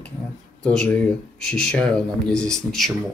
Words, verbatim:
Вот. Тоже ее ощущаю, она мне здесь ни к чему.